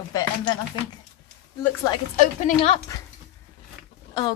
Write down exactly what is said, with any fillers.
a bit, and then I think it looks like it's opening up.